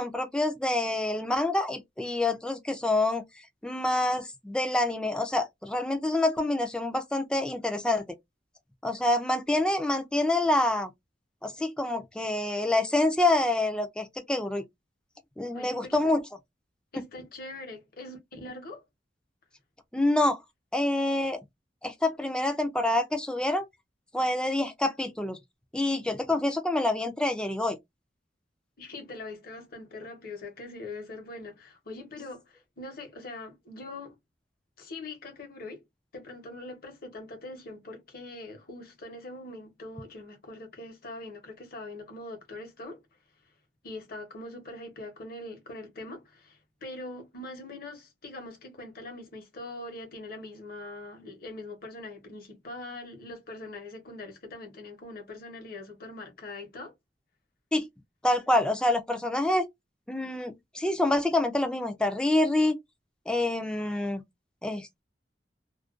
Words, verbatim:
propios del manga y, y otros que son más del anime. O sea, realmente es una combinación bastante interesante. O sea, mantiene, mantiene la, así como que la esencia de lo que es Kakegurui. Me Oye, gustó pero mucho. está chévere. ¿Es muy largo? No, eh, esta primera temporada que subieron fue de diez capítulos y yo te confieso que me la vi entre ayer y hoy. Y te la viste bastante rápido, o sea que sí debe ser buena. Oye, pero no sé, o sea, yo sí vi Kakegurui, de pronto no le presté tanta atención porque justo en ese momento yo no me acuerdo qué estaba viendo, creo que estaba viendo como Doctor Stone y estaba como súper hypeada con el, con el tema, pero más o menos digamos que cuenta la misma historia, tiene la misma, el mismo personaje principal, los personajes secundarios que también tenían como una personalidad súper marcada y todo. Sí, tal cual. O sea, los personajes, mm, sí, son básicamente los mismos. Está Riri, em,